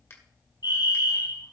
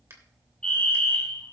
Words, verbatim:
(no speech)